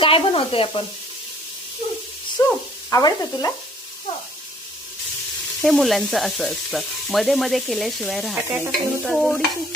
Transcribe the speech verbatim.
काय बनवतोय आपण? सूप. आवडतं तुला? हे मुलांचं असं असतं, मध्ये मध्ये केल्याशिवाय राहत नाही. थोडीशी